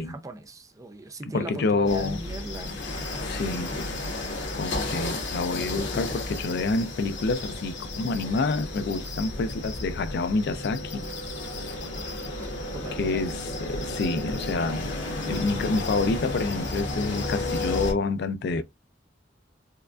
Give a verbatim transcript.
japonés. Obvio. Si porque yo... Sí, como que la voy a buscar porque yo de películas así como animadas me gustan pues las de Hayao Miyazaki. Que es, sí, o sea, mi, mi favorita por ejemplo es El castillo andante de